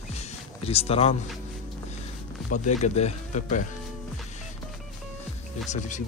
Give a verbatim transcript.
ресторан Бодега де Пепе. Я, кстати, всегда